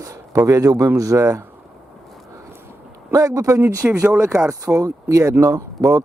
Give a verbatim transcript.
powiedziałbym, że no jakby pewnie dzisiaj wziął lekarstwo jedno, bo